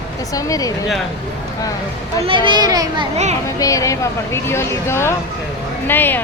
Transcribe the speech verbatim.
તો સમીર રે હા અમે બે રે મને અમે બે રે પણ વિડિયો લીધો નહીં.